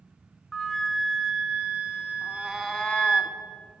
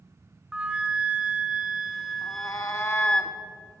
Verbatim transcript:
(no speech)